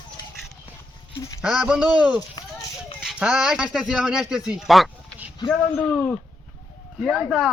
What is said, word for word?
হ্যাঁ বন্ধু, হ্যাঁ আসতেছি, এখন আসতেছি। বন্ধু কি আনছা?